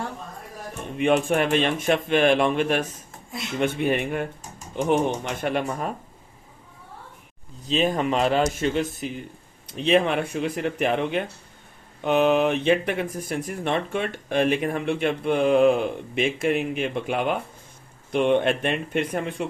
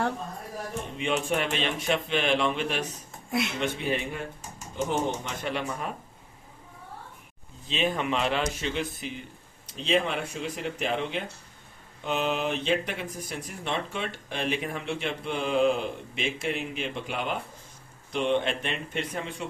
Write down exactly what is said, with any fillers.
We also have a young chef uh, along with us. You must be hearing her. Oh, माशाल्लाह महा. ये हमारा sugar ये हमारा शुगर सिरप तैयार हो गया. Yet the consistency is not good, लेकिन हम लोग जब बेक uh, करेंगे बकलावा तो एट द एंड फिर से हम इसको